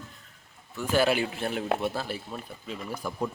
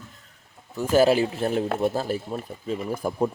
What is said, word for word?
புதுசாக யாராவது யூடியூப் சேனலில் வீடியோ பார்த்தா லைக் பண்ணி சப்ஸ்கிரைப் பண்ணுங்கள், சப்போர்ட்